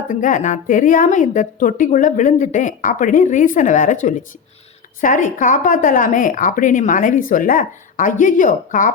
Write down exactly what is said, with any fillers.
பார்த்துங்க, நான் தெரியாமல் இந்த தொட்டிக்குள்ளே விழுந்துட்டேன் அப்படின்னு ரீசனை வேற சொல்லிச்சு. சரி காப்பாற்றலாமே அப்படின்னு மனைவி சொல்ல, ஐயையோ கா